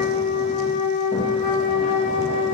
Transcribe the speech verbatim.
(no speech)